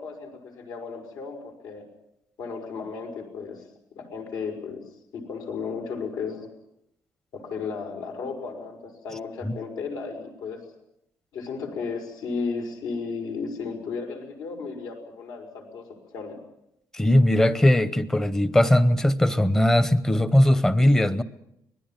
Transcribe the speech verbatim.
Siento que sería buena opción porque, bueno, últimamente pues la gente pues sí consume mucho lo que es lo que es la, la ropa, ¿no? Entonces hay mucha clientela y pues yo siento que si, si, si me tuviera que elegir yo me iría por una de esas dos opciones. Sí, mira que, que por allí pasan muchas personas, incluso con sus familias, ¿no?